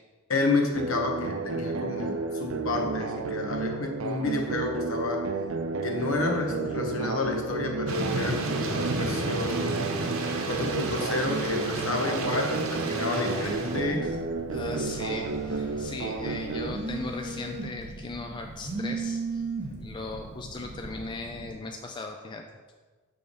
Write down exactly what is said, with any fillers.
Él me explicaba que tenía como subpartes y que había un videojuego que estaba que no era relacionado a la historia, pero era como una versión cuatro punto cero que empezaba igual, terminaba diferente. Ah, sí, sí, eh, yo tengo reciente el Kingdom Hearts tres, lo, justo lo terminé el mes pasado, fíjate.